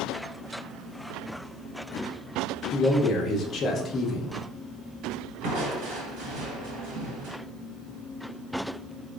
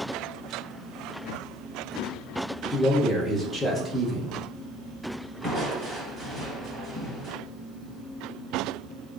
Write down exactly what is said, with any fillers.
You will hear his chest heaving.